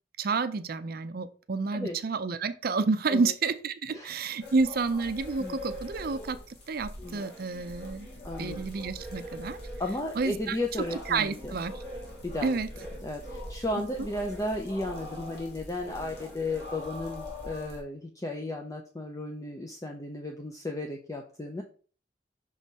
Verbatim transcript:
Çağ diyeceğim yani o onlar bir Tabii. çağ olarak kaldı bence. Evet. İnsanları gibi hukuk okudu ve avukatlık da yaptı, eee, belli bir Anladım. yaşına kadar. O Ama yüzden edebiyat çok hikâyesi öğretmeniydi var. bir de aynı Evet. zamanda. Evet. Şu Hı anda hı. biraz daha iyi anladım, hani, neden ailede babanın, eee, hikâyeyi anlatma rolünü üstlendiğini ve bunu severek yaptığını.